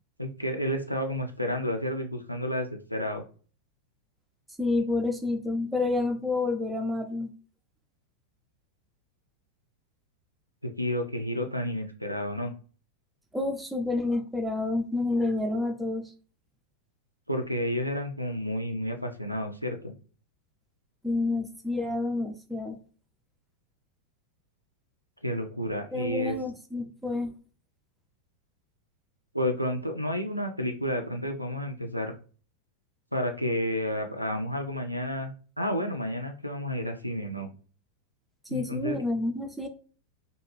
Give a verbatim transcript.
El que él estaba como esperando, ¿cierto? Y buscándola desesperado. Sí, pobrecito, pero ya no pudo volver a amarlo. Qué giro, qué giro tan inesperado, ¿no? Uf, súper inesperado, nos engañaron a todos. Porque ellos eran como muy, muy apasionados, ¿cierto? Demasiado, demasiado. Qué locura. Pero Y bueno, es, así fue. o de pronto, no hay una película de pronto que podamos empezar para que ha- hagamos algo mañana. Ah, bueno, mañana es que vamos a ir a cine, ¿no? Sí, sí, Entonces, bueno, así.